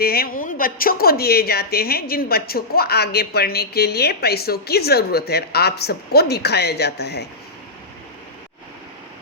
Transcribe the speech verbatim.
हैं उन बच्चों को दिए जाते हैं जिन बच्चों को आगे पढ़ने के लिए पैसों की ज़रूरत है, आप सबको दिखाया जाता है।